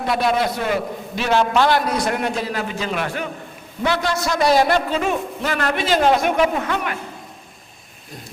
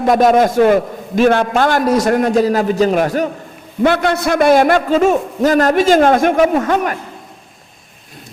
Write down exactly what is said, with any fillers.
dada Rasul dirapalan di Israel jadi nabi jeung rasul, maka sadayana kudu nganabi jeung rasul ka Muhammad.